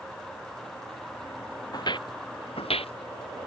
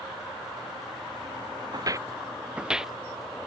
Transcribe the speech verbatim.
(no speech)